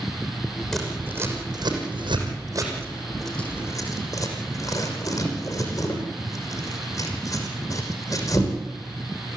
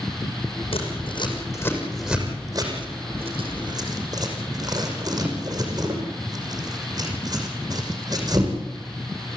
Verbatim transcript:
(no speech)